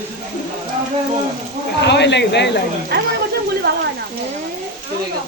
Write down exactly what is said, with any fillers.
হাওয়াই লাগে দেয় লাগে আমি মনে করছিলাম গুলি ভালো হয় না